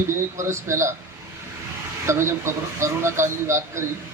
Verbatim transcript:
બે એક વર્ષ પહેલાં તમે જેમ કોરોના કાળની વાત કરી